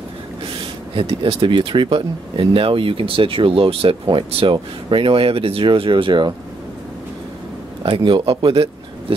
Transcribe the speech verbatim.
hit the S W three button, and now you can set your low set point. So right now I have it at zero zero zero. I can go up with it.